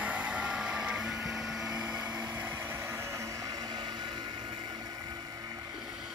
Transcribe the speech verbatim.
(no speech)